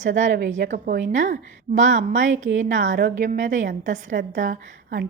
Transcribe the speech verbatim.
పంచదార వేయకపోయినా మా అమ్మాయికి నా ఆరోగ్యం మీద ఎంత శ్రద్ధ అంటే